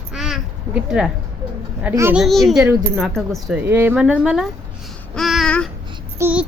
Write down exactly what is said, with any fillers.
గిట్రా అడిగి ఇటు జరుగుతున్నా అక్క కూర్చో ఏమన్నది మళ్ళా